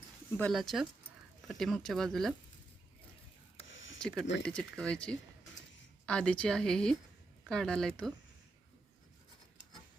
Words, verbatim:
बलाच्या पाठीमागच्या बाजूला चिकटपट्टी चिटकवायची. आधीची आहे ही, काढायला तो